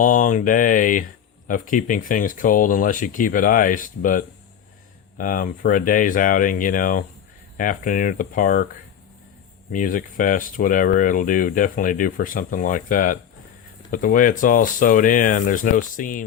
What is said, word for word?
long day of keeping things cold unless you keep it iced, but um, for a day's outing, you know, afternoon at the park, music fest, whatever, it'll do, definitely do for something like that. But the way it's all sewed in, there's no seam.